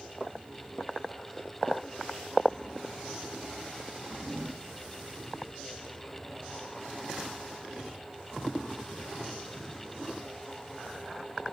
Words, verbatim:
(no speech)